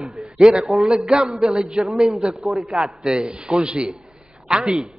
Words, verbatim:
Era con le gambe leggermente coricate, così. Sì.